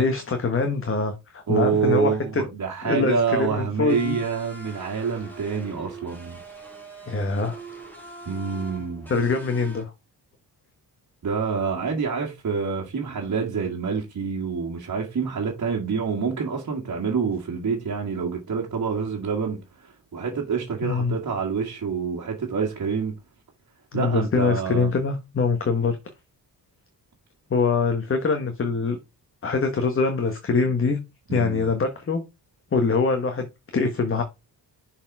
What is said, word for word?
قشطة كمان ده. أنا عارف إن هو حتة اوه، ده الآيس حاجة كريم من فوق دي. وهمية من عالم تاني اصلا. ياه، مم. ده بتجيب منين ده؟ ده عادي، عارف، آه، في محلات زي الملكي ومش عارف، في محلات تانية بتبيعه، وممكن اصلا تعمله في البيت. يعني لو جبت لك طبق رز بلبن وحتة قشطة كده مم. حطيتها على الوش وحتة ايس كريم، لا انت. عايزين آيس كريم كده ممكن برضه. هو الفكرة إن في ال- حتة الرز ده بالآيس كريم دي، يعني مم. أنا باكله واللي هو الواحد بتقفل معاه.